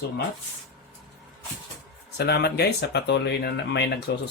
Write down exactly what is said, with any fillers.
so much. Salamat guys sa patuloy na may nagsusunod.